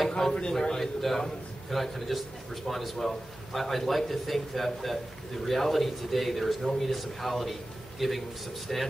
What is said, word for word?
I'm confident I, I'd, uh, can I kind of just respond as well? I, I'd like to think that, that the reality today, there is no municipality giving substantial